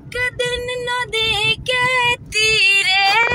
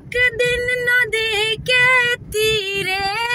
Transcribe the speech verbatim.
एक दिन नदी के तीरे